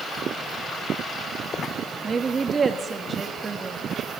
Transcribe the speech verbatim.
Maybe he did, said Jake Brindle.